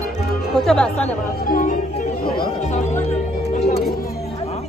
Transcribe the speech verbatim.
Côté bas, ça n'est pas.